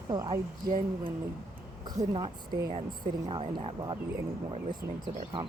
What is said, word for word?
So I genuinely could not stand sitting out in that lobby anymore listening to their conversation.